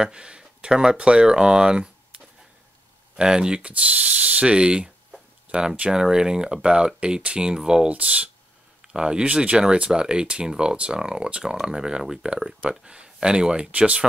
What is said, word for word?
turn my player on, and you can see that I'm generating about eighteen volts. Uh, usually generates about eighteen volts. I don't know what's going on. Maybe I got a weak battery. But anyway, just from